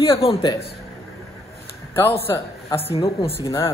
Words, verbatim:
O que acontece? Calça assinou consignado.